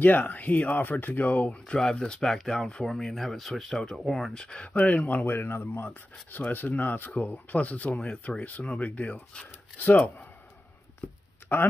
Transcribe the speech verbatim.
yeah, he offered to go drive this back down for me and have it switched out to orange. But I didn't want to wait another month. So I said, no, it's cool. Plus, it's only a three, so no big deal. So, on